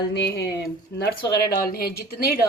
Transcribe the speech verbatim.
डालने हैं, नट्स वगैरह डालने हैं, जितने